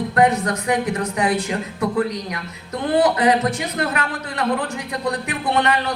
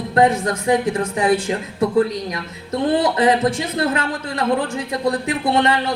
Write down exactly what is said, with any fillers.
перш за все підростаюче покоління. Тому почесною грамотою нагороджується колектив комунального